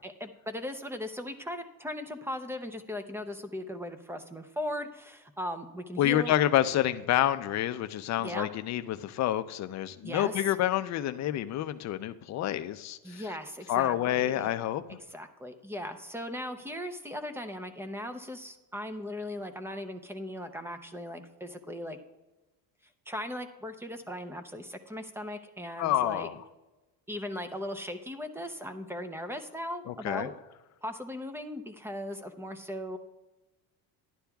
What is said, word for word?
I I but it is what it is, so we try to turn into a positive and just be like, "You know, this will be a good way to for us to move forward, um, we can Well, you were heal." talking about setting boundaries, which it sounds Yeah. like you need with the folks, and there's no bigger Yes. boundary than maybe moving to a new place, Yes, far away, exactly. I hope. Exactly. Yeah, so now here's the other dynamic, and now this is I'm literally, like I'm not even kidding you, like, I'm actually, like, physically, like, trying to, like, work through this, but I am absolutely sick to my stomach and, like, Oh. even, like, a little shaky with this. I'm very nervous now Okay. about possibly moving because of more so